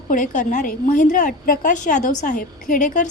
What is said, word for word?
पुढे करणारे महेंद्र प्रकाश यादव साहेब खेडेकर